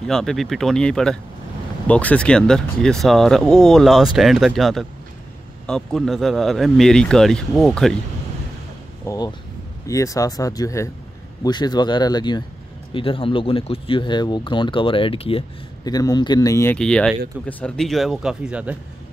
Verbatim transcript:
यहाँ पे भी पिटोनिया ही पड़ा है बॉक्सेस के अंदर। ये सारा वो लास्ट एंड तक जहाँ तक आपको नज़र आ रहा है मेरी गाड़ी वो खड़ी, और ये साथ साथ जो है बुशेस वगैरह लगी हुई हैं। इधर हम लोगों ने कुछ जो है वो ग्राउंड कवर ऐड किया है, लेकिन मुमकिन नहीं है कि ये आएगा क्योंकि सर्दी जो है वो काफ़ी ज़्यादा है।